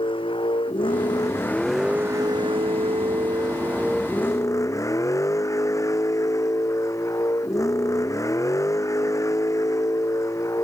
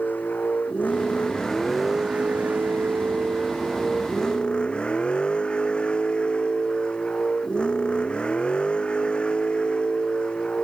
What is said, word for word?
(no speech)